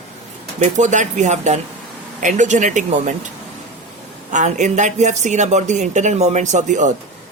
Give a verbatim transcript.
Before that we have done endogenetic moment, and in that we have seen about the internal movements of the earth.